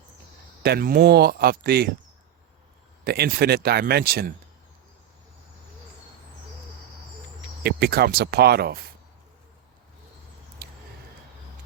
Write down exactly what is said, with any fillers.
then more of the, the infinite dimension it becomes a part of.